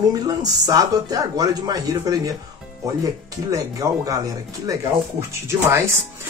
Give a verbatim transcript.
volume lançado até agora de My Hero Academia. Olha que legal, galera, que legal, curti demais.